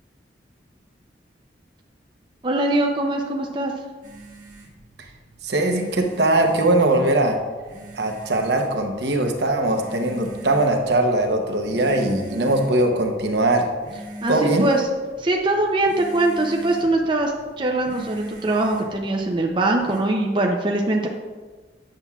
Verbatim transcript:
Hola Diego, ¿cómo es? ¿Cómo estás? Ceci, ¿qué tal? Qué bueno volver a, a charlar contigo. Estábamos teniendo tan buena charla el otro día y, y no hemos podido continuar. ¿Todo Así bien? pues, sí, todo bien, te cuento. Sí, pues tú me estabas charlando sobre tu trabajo que tenías en el banco, ¿no? Y bueno, felizmente.